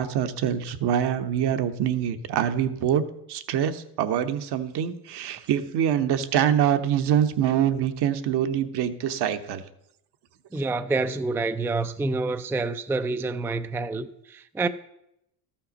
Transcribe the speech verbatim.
Ask ourselves why we are opening it. Are we bored, stressed, avoiding something? If we understand our reasons, maybe we can slowly break the cycle. Yeah, that's a good idea. Asking ourselves the reason might help. And